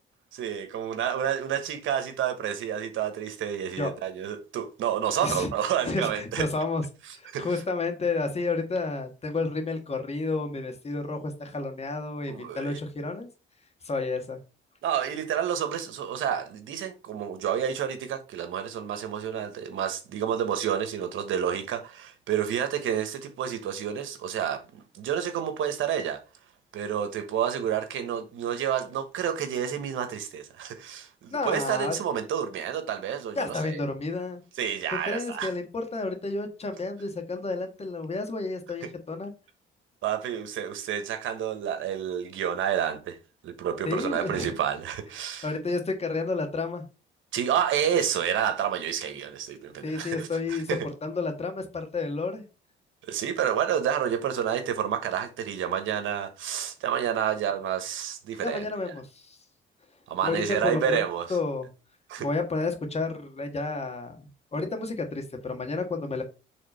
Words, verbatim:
Sí, como una, una, una chica así toda depresiva, así toda triste de diecisiete Yo, años. Tú, no, nosotros, ¿no? sí, es que eso Básicamente. somos. Justamente así, ahorita tengo el rímel corrido, mi vestido rojo está jaloneado y mi pelo hecho Uy. jirones. Soy esa. No, y literal los hombres, so- o sea, dicen, como yo había dicho ahorita, que las mujeres son más emocionantes, más, digamos, de emociones y nosotros de lógica, pero fíjate que en este tipo de situaciones, o sea, yo no sé cómo puede estar ella, pero te puedo asegurar que no, no lleva, no creo que lleve esa misma tristeza. Puede estar en su No, momento durmiendo, tal vez, o yo ya no está bien sé. dormida. Sí, ¿Tú ya, ya crees que está. le importa ahorita yo chambeando y sacando adelante el noviazgo y ella está bien jetona? Papi, usted, usted sacando la- el guión adelante, el propio personaje Sí, principal. ahorita yo estoy carreando la trama. Sí, ah, eso era la trama, yo dije que guión, estoy bien Sí, pendejo. sí, estoy soportando la trama, es parte del lore. Sí, pero bueno, desarrollé personaje y te forma carácter y ya mañana, ya mañana ya más Ya mañana diferente, ya. vemos. Ahorita Amanecerá por y lo veremos. pronto me voy a poner a escuchar ya, ahorita música triste, pero mañana cuando me